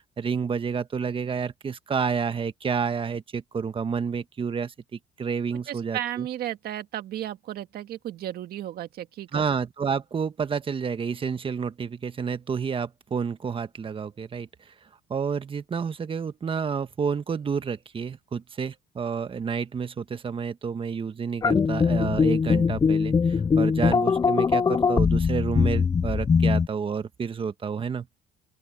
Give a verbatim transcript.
Ring बजेगा तो लगेगा यार किसका आया है, क्या आया है चेक करूँगा। मन में क्यूरियोसिटी कुछ क्रेविंग्स हो जाती स्पैम है। ही रहता है तब भी आपको रहता है कि कुछ ज़रूरी होगा, चेक ही करूँ। हाँ, तो आपको पता चल जाएगा एसेंशियल नोटिफ़िकेशन है तो ही आप फ़ोन को हाथ लगाओगे, राइट? और जितना हो सके उतना फ़ोन को दूर रखिए खुद से। अ, नाइट में सोते समय तो मैं यूज़ ही नहीं करता अ, एक घंटा पहले, और जानबूझ के मैं क्या करता हूँ दूसरे रूम में अ, रख के आता हूँ और फिर सोता हूँ, है ना?